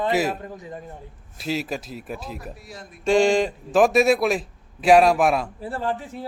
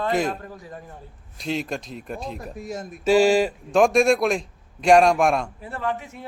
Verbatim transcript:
Okay ਆਪਣੇ ਕੋਲ ਦੇ ਦਾਂਗੇ ਨਾਲ ਹੀ। ਠੀਕ ਆ ਠੀਕ ਆ ਠੀਕ ਆ। ਤੇ ਦੁੱਧ ਇਹਦੇ ਕੋਲੇ ਗਿਆਰਾਂ ਬਾਰਾਂ ਇਹਦਾ ਵੱਧ ਹੀ ਸੀ।